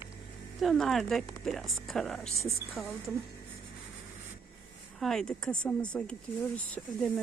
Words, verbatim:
Dönerde biraz kararsız kaldım. Haydi kasamıza gidiyoruz. Ödeme